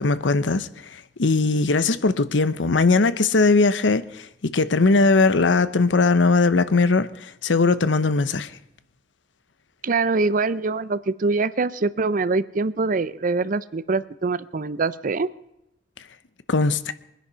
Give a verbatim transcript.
me cuentas. Y gracias por tu tiempo. Mañana que esté de viaje y que termine de ver la temporada nueva de Black Mirror, seguro te mando un mensaje. Claro, igual yo en lo que tú viajas, yo creo me doy tiempo de, de ver las películas que tú me recomendaste, ¿eh? Consta.